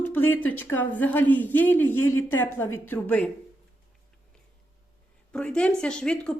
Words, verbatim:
Тут плиточка взагалі єлі-єлі тепла від труби. Пройдемося швидко